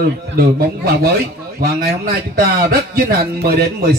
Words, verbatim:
đội bóng Hòa Mới. Và ngày hôm nay chúng ta rất vinh hạnh mời đến mười